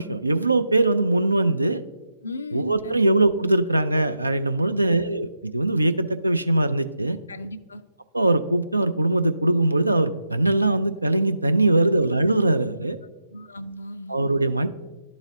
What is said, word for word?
எவ்ளோ பேர் வந்து முன் வந்து ம். ஒவ்வொருத்தரும் எவ்வளோ குடுத்துருக்காங்க அப்படின்னும்பொழுது, இது வந்து வியக்கத்தக்க விஷயமா இருந்துச்சு. கண்டிப்பா. அப்போ அவர கூப்பிட்டு அவர் குடும்பத்துக்கு குடுக்கும்பொழுது, அவர் கண்ணெல்லாம் வந்து கலங்கி தண்ணி வருது. அவரு அழுவுறாரு அவரு. ஆமா, ஆமா. அவருடைய மன்